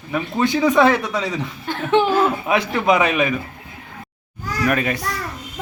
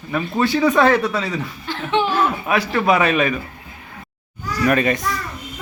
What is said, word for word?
ನಮ್ಮ ಖುಷಿನೂ ಸಹ ಎತ್ತತಾನೆ ಇದನ್ನ, ಅಷ್ಟು ಭಾರ ಇಲ್ಲ ಇದು ನೋಡಿ ಗೈಸ್.